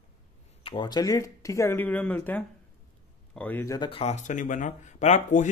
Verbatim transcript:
और चलिए ठीक है, अगली वीडियो में मिलते हैं। और ये ज़्यादा खास तो नहीं बना, पर आप कोशिश